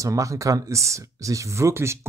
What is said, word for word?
Was man machen kann, ist sich wirklich